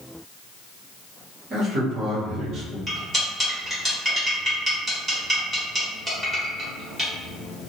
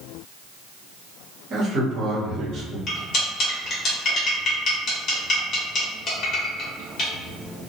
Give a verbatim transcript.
Gastropod had explained.